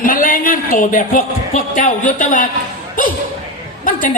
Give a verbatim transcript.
มันรายงานตัวแบบพวกพวกเจ้ายุทธวัฒน์มันจะ